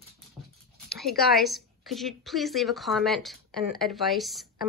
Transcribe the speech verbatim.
Hey guys, could you please leave a comment and advice? I'm